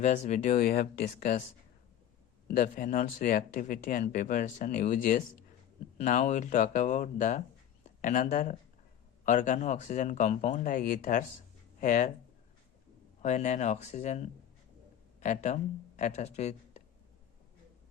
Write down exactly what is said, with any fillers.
In this video we have discussed the phenol's reactivity and preparation uses. Now we will talk about the another organo-oxygen compound like ethers. Here, when an oxygen atom attached with